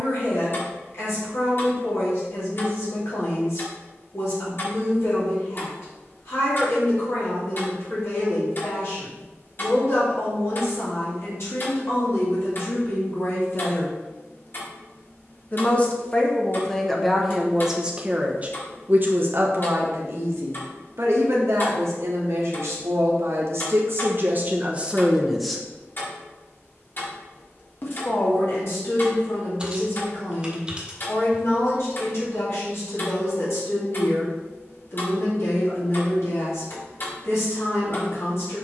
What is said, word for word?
Her head, as proudly poised as Missus McLean's, was a blue velvet hat, higher in the crown than the prevailing fashion, rolled up on one side and trimmed only with a drooping gray feather. The most favorable thing about him was his carriage, which was upright and easy, but even that was in a measure spoiled by a distinct suggestion of surliness. He moved forward and stood in front of Missus McLean, or acknowledged introductions to those that stood near. The woman gave another gasp, this time of consternation.